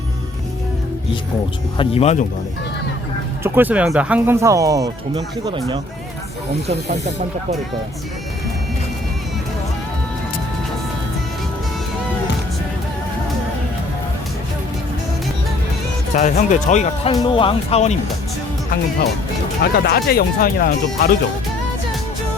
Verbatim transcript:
이십공 오천 한 이만 원 정도 하네. 조금 있으면 근데 황금사원 조명 키거든요. 엄청 반짝반짝거릴 거야. 자 형들, 저희가 탄로왕 사원입니다. 황금사원. 아까 낮에 영상이랑 좀 다르죠?